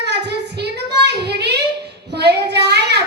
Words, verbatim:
আছে ছিন্ময় হেরি হয়ে যায়